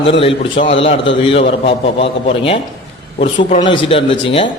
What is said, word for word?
அங்கேருந்து ரயில் பிடிச்சோம். அதெல்லாம் அடுத்த வீடியோ வர பார்ப்ப பார்க்க போகிறீங்க. ஒரு சூப்பரான விசிட்டாக இருந்துச்சுங்க.